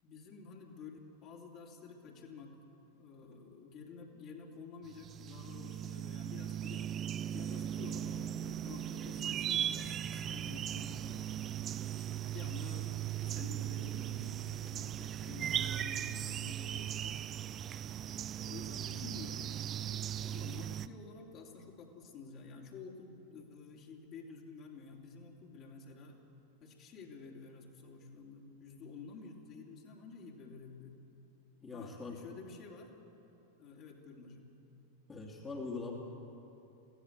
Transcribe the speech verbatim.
Bizim hani böyle bazı dersleri kaçırmak, e, yerine yerine konulamayacak zararlar oluşturuyor. Yani biraz böyle yaratıcı olarak, bir anda bir sene veriyor. O yüzden şey olarak da aslında çok haklısınız ya. Yani çoğu okul e, hibeyi düzgün vermiyor. Yani bizim okul bile mesela kaç kişi hibe veriyor Erasmus'a başvuranlar? yüzde onuna mı yüzde yirmisine bence hibe verebiliyor. Ya şu an şöyle bir şey var. Ee, Evet buyurun hocam. e, şu an uygulama